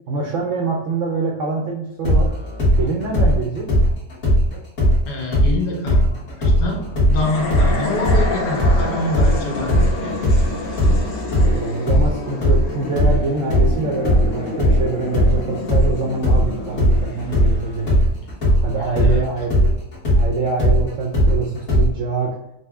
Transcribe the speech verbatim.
Ama şu an benim aklımda böyle kalan tek bir soru var. Gelin nereden gelecek? Ee, gelin de karşıdan damatlar. O zaman sıkıntı yok. Çünkü eğer gelin ailesiyle beraber başka bir şey öğrenecek olsaydı o zaman daha büyük kalmış. Hadi aileye ayrı. Aileye ayrı olsaydı da sıkıntı,